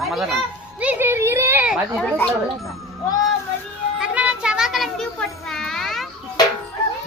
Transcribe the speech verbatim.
Mana? Maju dulu. Oh, Maria. Karena coba kalian diukur, Pak.